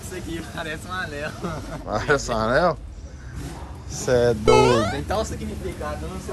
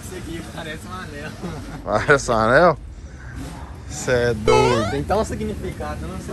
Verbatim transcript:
Isso aqui parece um anel. Parece um anel? Você é doido. Tem tal significado, eu não sei.